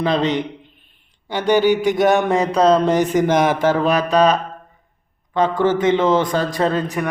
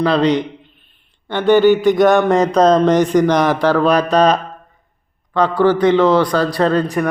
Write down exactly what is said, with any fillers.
ఉన్నవి. అదే రీతిగా మేత మేసిన తర్వాత ప్రకృతిలో సంచరించిన